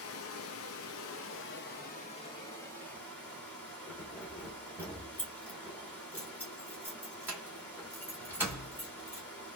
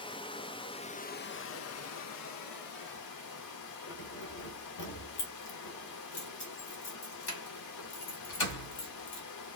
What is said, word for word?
(no speech)